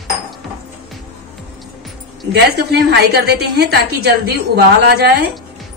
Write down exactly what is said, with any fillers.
Gas का flame high कर देते हैं ताकि जल्दी उबाल आ जाए।